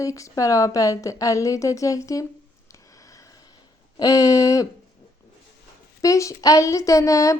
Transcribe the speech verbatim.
x bərabərdir əlli edəcəkdir. E, beş əlli dənə